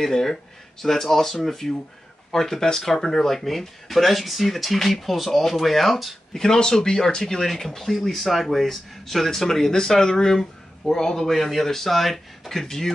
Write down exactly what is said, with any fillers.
there. So that's awesome if you aren't the best carpenter like me. But as you can see, the T V pulls all the way out. It can also be articulated completely sideways so that somebody in this side of the room or all the way on the other side could view